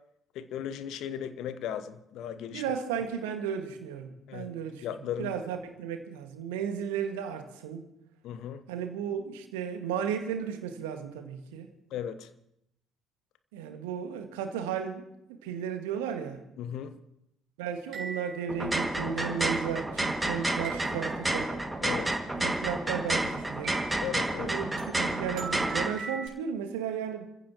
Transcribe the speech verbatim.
teknolojinin şeyini beklemek lazım. Daha gelişmek. Biraz sanki ben de öyle düşünüyorum. Evet, ben de öyle düşünüyorum. Fiyatların... Biraz daha beklemek lazım. Menzilleri de artsın. Hı hı. Hani bu işte maliyetlerin düşmesi lazım tabii ki. Evet. Yani bu katı hal pilleri diyorlar ya. Hı hı. Belki onlar devreye girdiğinde mesela yani